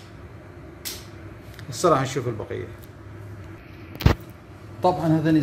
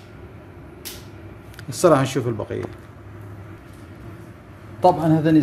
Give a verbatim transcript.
هسه راح نشوف البقية. طبعا هذا